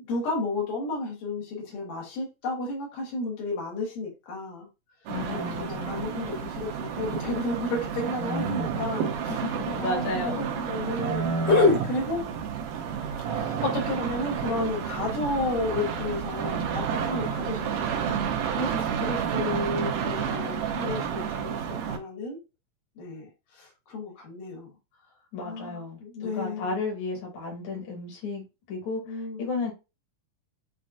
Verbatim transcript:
누가 먹어도 엄마가 해 주는 음식이 제일 맛있다고 생각하시는 분들이 많으시니까 약간 일본 음식을 갖고 대부분 그렇게 생각을 하시니까 맞아요. 네네. 그리고 어떻게 보면은 그런 가족을 통해서 자꾸 가지고 그래서 스트레스를 해소할 수 있을까라는 네 그런 것 같네요. 아 맞아요. 누가 네. 나를 위해서 만든 음식이고 음. 이거는